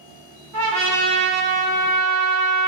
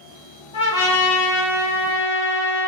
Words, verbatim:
(no speech)